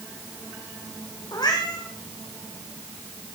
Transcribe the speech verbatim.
(no speech)